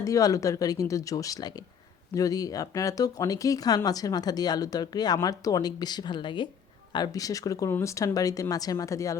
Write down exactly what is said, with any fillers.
দিয়েও আলু তরকারি কিন্তু জোশ লাগে। যদি আপনারা তো অনেকেই খান মাছের মাথা দিয়ে আলু তরকারি, আমার তো অনেক বেশি ভালো লাগে। আর বিশেষ করে কোনো অনুষ্ঠান বাড়িতে মাছের মাথা দিয়ে আলু